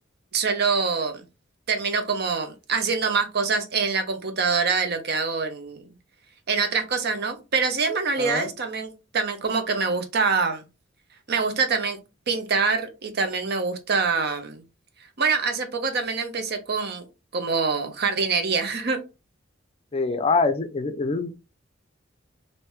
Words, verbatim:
Suelo, termino como haciendo más cosas en la computadora de lo que hago en, en otras cosas, ¿no? Pero sí de manualidades Ah, también, también como que me gusta, me gusta también pintar y también me gusta, bueno, hace poco también empecé con como jardinería. sí, ah, ese, ese- ese